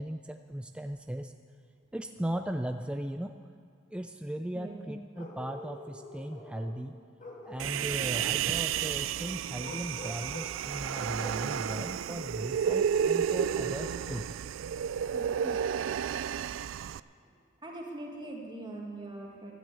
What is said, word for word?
circumstances, it's not a luxury, you know, it's really a critical part of staying healthy. And uh, I thought uh, staying healthy and balanced in a demanding world for yourself and for others too. I definitely agree on your